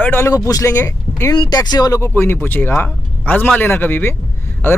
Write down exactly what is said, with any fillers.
Private वाले को पूछ लेंगे, इन टैक्सी वालों को कोई नहीं पूछेगा। आजमा लेना कभी भी। अगर